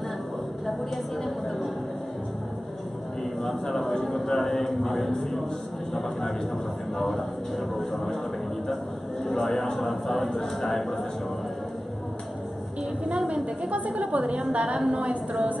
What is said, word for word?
la furia cine punto com. Y Marta, la podéis encontrar en Nivel Films, que es la página que estamos haciendo ahora. Es una productora nuestra pequeñita, que todavía no se ha lanzado, entonces está en proceso. Y finalmente, ¿qué consejo le podrían dar a nuestros